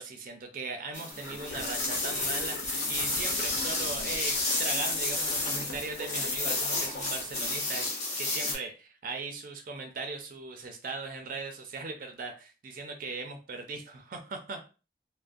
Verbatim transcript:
sí siento que hemos tenido una racha tan mala y siempre solo eh, tragando, digamos, los comentarios de mis amigos, algunos que son barcelonistas, que siempre hay sus comentarios, sus estados en redes sociales, ¿verdad? Diciendo que hemos perdido.